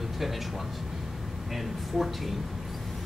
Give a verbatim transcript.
ten inch ones, and fourteen